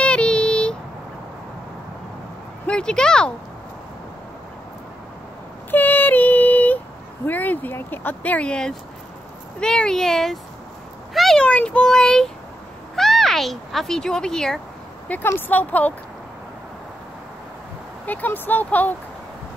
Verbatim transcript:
Kitty! Where'd you go? Kitty! Where is he? I can't. Oh, there he is. There he is. Hi, Orange Boy. Hi. I'll feed you over here. Here comes Slowpoke. Here comes Slowpoke.